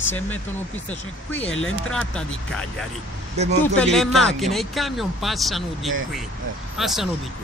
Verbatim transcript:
Se mettono pista, cioè qui è l'entrata di Cagliari. Devono tutte le macchine, i camion passano di eh, qui, eh, passano di qui.